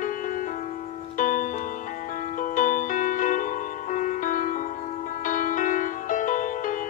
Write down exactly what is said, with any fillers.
(no speech)